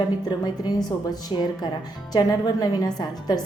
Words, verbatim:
मित्रमैत्रिणींसोबत शेअर करा. चॅनलवर नवीन असाल तर